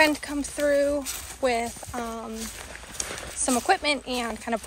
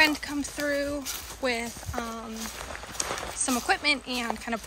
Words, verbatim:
friend come through with um, some equipment and kind of